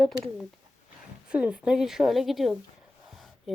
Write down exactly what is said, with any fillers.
duruyor. Suyun üstüne şöyle gidiyoruz.